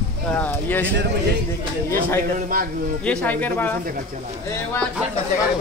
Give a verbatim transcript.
यश यश आहे का बाळा?